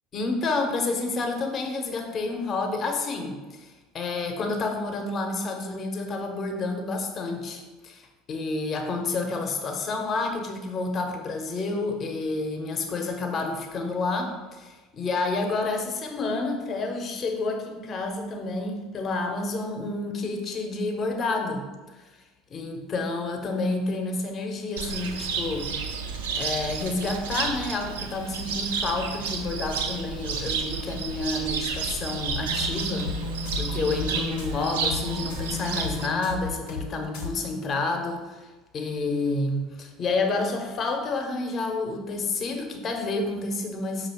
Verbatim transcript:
Então, pra ser sincero, eu também resgatei um hobby. Assim, é, quando eu tava morando lá nos Estados Unidos, eu tava bordando bastante. E aconteceu aquela situação lá que eu tive que voltar pro Brasil e minhas coisas acabaram ficando lá. E aí agora essa semana até chegou aqui em casa também pela Amazon um kit de bordado. Então eu também entrei nessa energia assim, de, tipo, é, resgatar, né, algo que eu tava sentindo falta, que o bordado também, eu, eu digo que é a minha meditação ativa, porque eu entro num modo assim de não pensar em mais nada, você tem que estar muito concentrado. E, e aí agora só falta eu arranjar o, o tecido, que até veio com tecido, mas